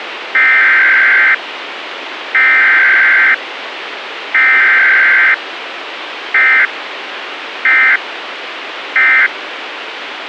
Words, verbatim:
(no speech)